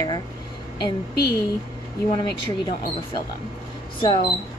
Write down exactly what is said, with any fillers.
and B, you want to make sure you don't overfill them. So